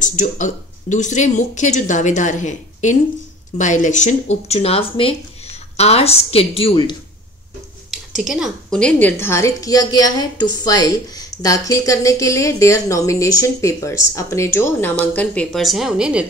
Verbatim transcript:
जो दूसरे मुख्य जो दावेदार हैं इन बाय इलेक्शन उपचुनाव में आर शेड्यूल्ड, ठीक है ना, उन्हें निर्धारित किया गया है टू फाइल, दाखिल करने के लिए देयर नॉमिनेशन पेपर्स, अपने जो नामांकन पेपर्स हैं उन्हें